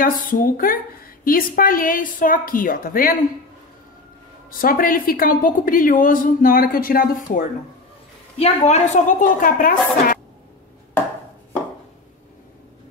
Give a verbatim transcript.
açúcar e espalhei só aqui, ó, tá vendo? Só pra ele ficar um pouco brilhoso na hora que eu tirar do forno. E agora eu só vou colocar pra assar.